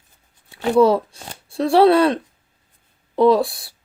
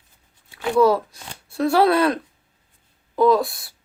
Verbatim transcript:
이거 순서는 어